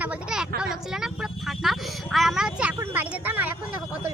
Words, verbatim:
বলতে গেলে একটাও লোক ছিল না, পুরো ফাঁকা। আর আমরা হচ্ছে এখন বাড়ি যেতাম, আর এখন দেখো কত